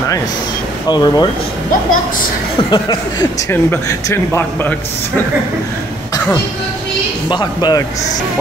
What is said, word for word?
Nice. All the rewards? Buck bucks. ten, ten Bok bucks. Bok bucks.